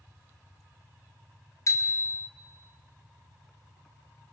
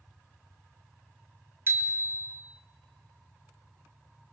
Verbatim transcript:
(no speech)